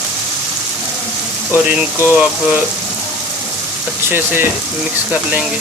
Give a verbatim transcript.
और इनको अब अच्छे से मिक्स कर लेंगे।